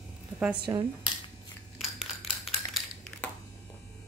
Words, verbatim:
Lepas down.